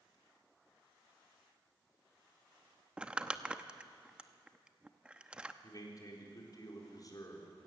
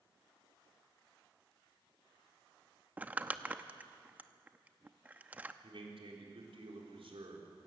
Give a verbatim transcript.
He maintained a good deal of reserve.